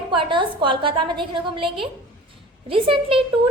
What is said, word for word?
Quarters Kolkata में देखने को मिलेंगे। Recently to